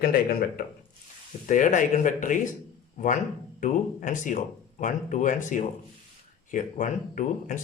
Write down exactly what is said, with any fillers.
second eigenvector. The third eigenvector is one, two and zero. one, two and zero. Here one, two and